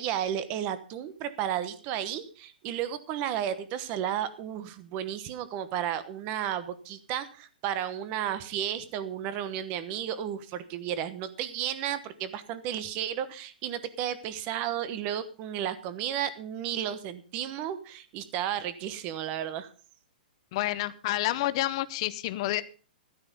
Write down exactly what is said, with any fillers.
Ya, el, el atún preparadito ahí y luego con la galletita salada, uff, buenísimo como para una boquita, para una fiesta o una reunión de amigos, uff, porque vieras, no te llena porque es bastante ligero y no te cae pesado y luego con la comida ni lo sentimos y estaba riquísimo, la verdad. Bueno, hablamos ya muchísimo de